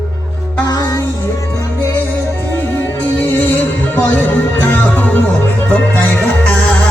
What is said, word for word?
ไอ้เป็นเวทีปล่อยเจ้าตกใจว่า